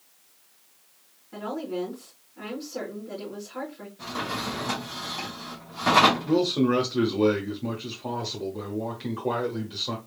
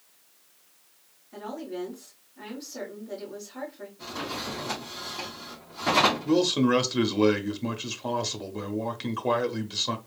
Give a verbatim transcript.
At all events, I am certain that it was Hartford. Wilson rested his leg as much as possible by walking quietly beside